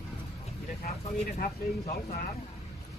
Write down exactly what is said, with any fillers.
นี่นะครับตรงนี้นะครับหนึ่งสองสาม